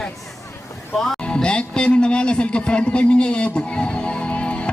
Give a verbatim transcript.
Back pain ఉన్న వాళ్ళు అసలు ఫ్రంట్ బెండింగ్ చేయొద్దు.